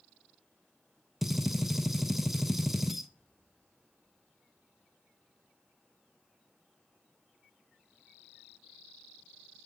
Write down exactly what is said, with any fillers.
(no speech)